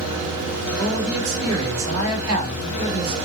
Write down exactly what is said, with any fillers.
all the experience I have had for this